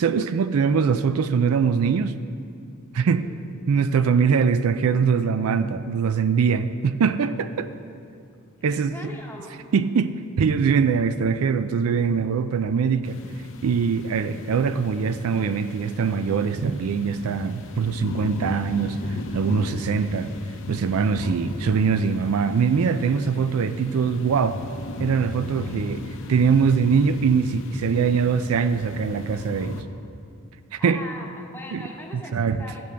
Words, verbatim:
¿Sabes cómo tenemos las fotos cuando éramos niños? Nuestra familia del extranjero nos la manda, nos las envían. Eso ¿En es, serio? sí, ellos viven en el extranjero, entonces viven en Europa, en América. Y eh, ahora como ya están, obviamente, ya están mayores también, ya están por los cincuenta años, algunos sesenta los hermanos y sobrinos de mi mamá. "Mi- Mira, tengo esa foto de ti, todos, wow. Era la foto que teníamos de niño y ni si- y se había dañado hace años acá en la casa de ellos. Ah, bueno, al menos aquí Exacto. está